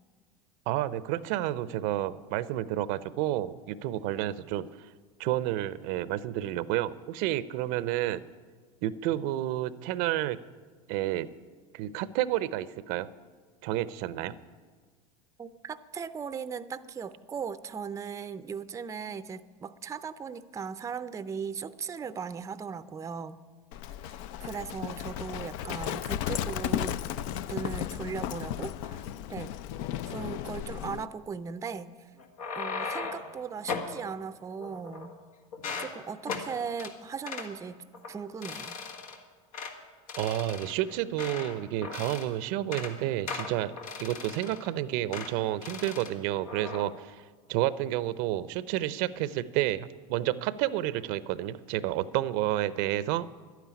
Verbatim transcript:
아, 네. 그렇지 않아도 제가 말씀을 들어가지고 유튜브 관련해서 좀 조언을 예, 말씀드리려고요. 혹시 그러면은 유튜브 채널에 그 카테고리가 있을까요? 정해지셨나요? 어, 카테고리는 딱히 없고, 저는 요즘에 이제 막 찾아보니까 사람들이 쇼츠를 많이 하더라고요. 그래서 저도 약간 그쪽으로 눈을 돌려보려고, 네, 그걸 좀 알아보고 있는데, 어, 생각보다 쉽지 않아서 조금 어떻게 하셨는지 궁금해요. 아, 네. 쇼츠도 이게 가만 보면 쉬워 보이는데 진짜 이것도 생각하는 게 엄청 힘들거든요. 그래서 저 같은 경우도 쇼츠를 시작했을 때 먼저 카테고리를 정했거든요. 제가 어떤 거에 대해서